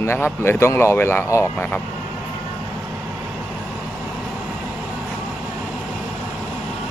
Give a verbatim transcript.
นะครับเลยต้องรอเวลาออกนะครับ